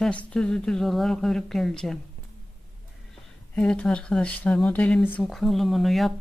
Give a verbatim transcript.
Ters düz düz olarak örüp geleceğim. Evet arkadaşlar, modelimizin kurulumunu yaptık.